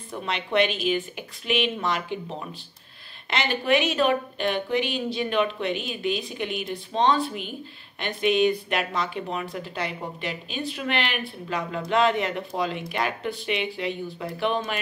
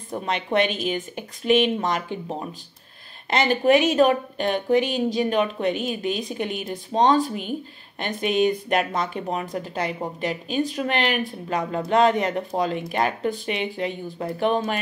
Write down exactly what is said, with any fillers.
So my query is explain market bonds. And the query dot uh, query engine dot query basically responds me and says that market bonds are the type of debt instruments and blah blah blah. They are the following characteristics. They are used by government.